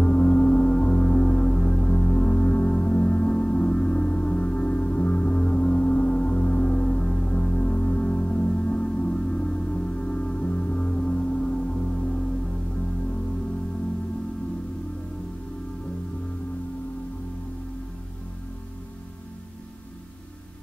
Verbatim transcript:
(no speech)